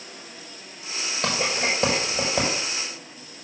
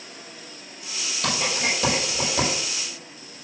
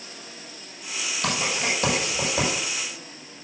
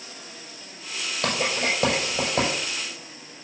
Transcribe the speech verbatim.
(no speech)